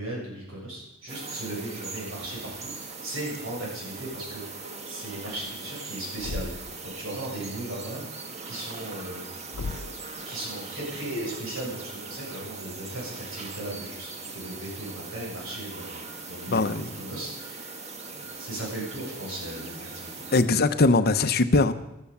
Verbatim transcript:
de Mykonos, juste se lever une journée et marcher partout. C'est une grande activité parce que c'est une architecture qui est spéciale. Donc tu vas avoir des lieux là-bas qui sont, euh, qui sont très très spéciales dans ce concept avant de, de faire cette activité-là, de juste se lever tout le matin et marcher dans Mykonos. C'est ça fait le tour, je pense. Exactement, ben c'est super.